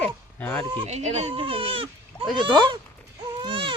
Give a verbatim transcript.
আর কি ওই যে ধো